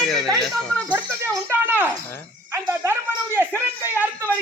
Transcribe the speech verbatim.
படுத்ததே உண்டானா அந்த தர்மனுடைய சிரத்தை அறுத்து